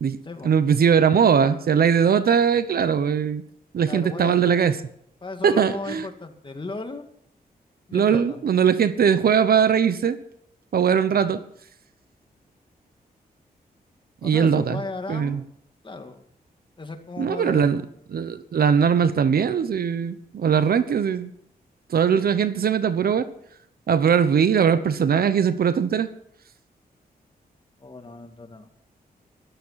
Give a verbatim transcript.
Di- Sí, En pues. un principio era moda. Si habláis de Dota, claro, eh, la Claro, gente está mal de la bueno, cabeza. para eso los modos importantes. El LOL y el LOL, Dota. donde la gente juega para reírse, para jugar un rato. O Y sea, el si Dota. juega Eh, Aram, claro. Eso es No, como pero la- el. la- las normal también, sí. O las ranked, sí. Toda la gente se mete a puro jugar. A probar build, a probar personajes, es pura tontera. O bueno, en Dota no.